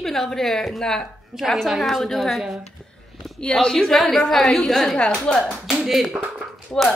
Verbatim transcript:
been over there not. I told her I would do her. Yeah, oh, she's you done it. Her oh, you done it. House. What? You did it. What?